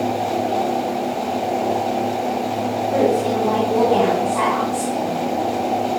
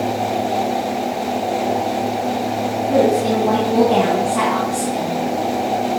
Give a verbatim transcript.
Please enlighten again.